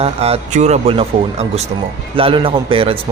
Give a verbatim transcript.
at durable na phone ang gusto mo. Lalo na kung parents mo